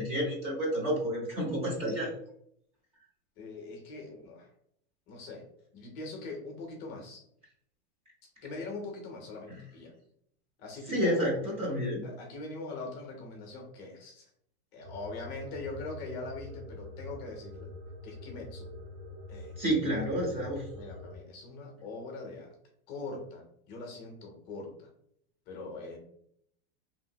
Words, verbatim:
¿Quién y todo el cuento? No, porque tampoco está allá. Eh, es que, no, no sé, yo pienso que un poquito más, que me dieran un poquito más solamente, y ya. Así Sí, tipo, exacto, también. a- aquí venimos a la otra recomendación, que es, eh, obviamente yo creo que ya la viste, pero tengo que decirla, que es Kimetsu. Eh, Sí, claro, o sea, uf, Mira, para mí es una obra de arte, corta, yo la siento corta, pero es